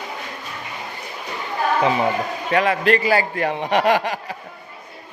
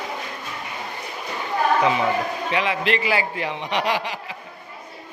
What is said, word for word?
તમારે પેલા બીક લાગતી આમાં.